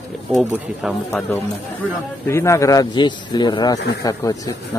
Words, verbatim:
обувь и тому подобное. Виноград, десять лир, разный такой цвет.